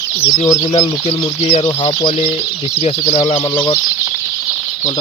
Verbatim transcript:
যদি original local মুৰ্গী আৰু হাঁহ পোৱালি বিচাৰি আছে তেনেহ'লে আমাৰ লগত